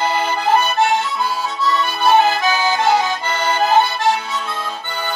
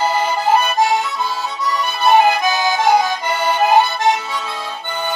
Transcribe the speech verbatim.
(no speech)